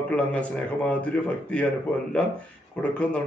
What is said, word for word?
മക്കൾ അങ്ങ് സ്നേഹമാധുര്യ ഭക്തി അനുഭവം എല്ലാം കൊടുക്കുന്നുണ്ട്.